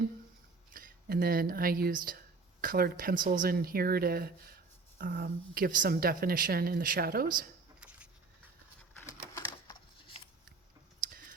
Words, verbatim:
And then I used colored pencils in here to um, give some definition in the shadows.